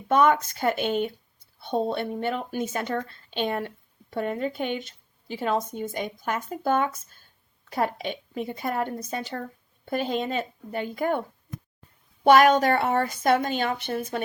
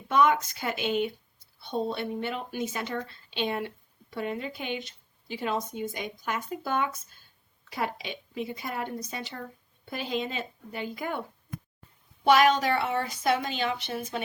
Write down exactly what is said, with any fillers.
box, cut a hole in the middle, in the center, and put it in your cage. You can also use a plastic box, cut it, make a cutout in the center, put a hay in it. There you go. While there are so many options when